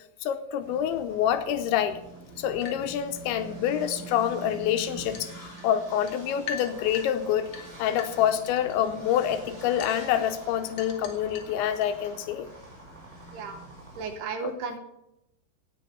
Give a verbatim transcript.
So to doing what is right, so individuals can build strong relationships or contribute to the greater good and uh, foster a more ethical and a responsible community, as I can say. Yeah, like I would con-